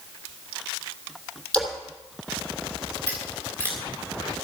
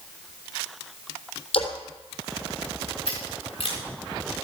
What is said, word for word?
(no speech)